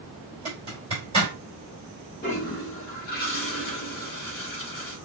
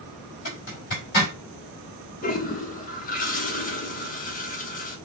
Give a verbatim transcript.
(no speech)